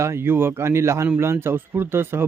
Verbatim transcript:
युवक आणि लहान मुलांचा उत्स्फूर्त सहभाग